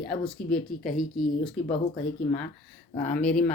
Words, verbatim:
अब उसकी बेटी कही कि उसकी बहू कही कि माँ मेरी माँ